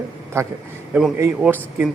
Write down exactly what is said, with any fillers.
থাকে এবং এই ওটস কিন্তু